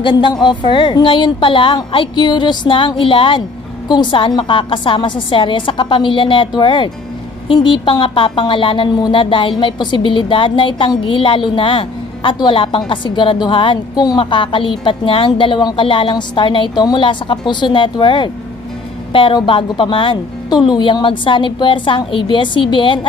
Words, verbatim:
Gandang offer. Ngayon pa lang ay curious na ang ilan kung saan makakasama sa serye sa Kapamilya Network. Hindi pa nga papangalanan muna dahil may posibilidad na itanggi lalo na at wala pang kasiguraduhan kung makakalipat nga ang dalawang kalalang star na ito mula sa Kapuso Network. Pero bago pa man, tuluyang magsanib puwersa ang A B S C B N